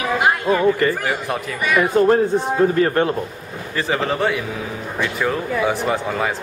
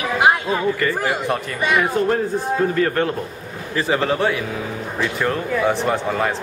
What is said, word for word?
Oh, okay. It's our team. And so when is this going to be available? It's available in retail as well as online as well.